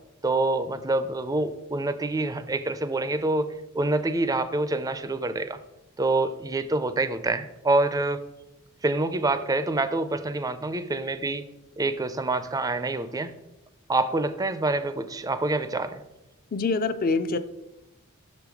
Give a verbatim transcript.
तो मतलब वो उन्नति की ह एक तरह से बोलेंगे तो उन्नति की राह पे वो चलना शुरू कर देगा। तो ये तो होता ही होता है और फ़िल्मों की बात करें तो मैं तो पर्सनली मानता हूँ कि फ़िल्में भी एक समाज का आईना ही होती हैं। आपको लगता है इस बारे में कुछ? आपको क्या विचार है? जी, अगर प्रेमचंद